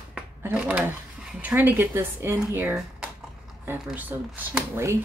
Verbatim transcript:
I don't want to, I'm trying to get this in here ever so gently.